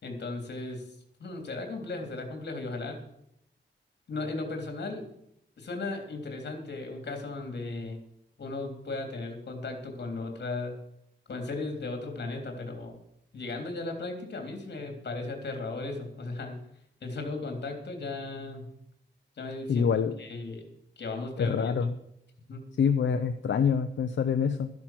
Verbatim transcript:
Entonces, mm, será complejo, será complejo y ojalá. No, en lo personal, suena interesante un caso donde uno pueda tener contacto con otra, con seres de otro planeta, pero llegando ya a la práctica, a mí sí me parece aterrador eso. O sea, el solo contacto ya, ya me siento Igual, que, que vamos qué perdiendo. raro. Ujú. Sí, pues extraño pensar en eso.